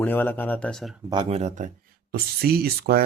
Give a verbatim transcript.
होने वाला कहाँ रहता है सर, भाग में रहता है, तो सी स्क्वायर